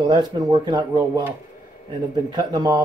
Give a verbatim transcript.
So that's been working out real well, and have been cutting them off.